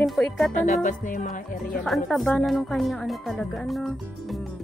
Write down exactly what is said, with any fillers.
Po ikat, ano? Nalabas na yung mga area. Saka ang taba na nung kanyang ano talaga, ano. Mm.